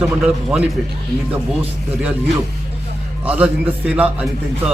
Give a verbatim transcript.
मंडळ भवानीपेठ आणि the Bose the real hero Azad Hind सेना आणि त्यांचा